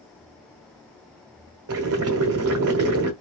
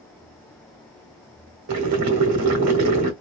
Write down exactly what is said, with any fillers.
(no speech)